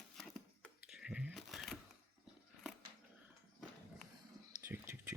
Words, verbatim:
Çek çek çek.